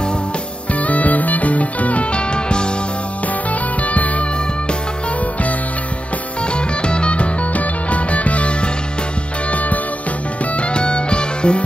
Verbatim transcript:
(no speech)